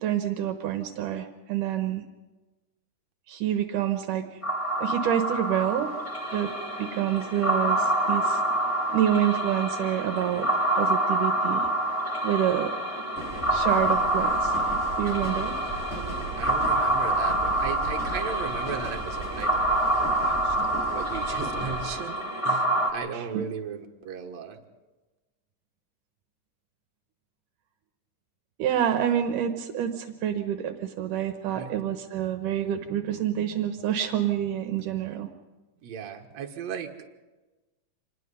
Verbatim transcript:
turns into a porn star, and then he becomes like he tries to rebel, but becomes this this new influencer about positivity with a shard of glass. Do you remember? I don't remember that, but I, I kind of remember that episode. I don't remember what you just mentioned. I don't really remember a lot. Yeah, I mean it's it's a pretty good episode. I thought I, it was a very good representation of social media in general. Yeah, I feel like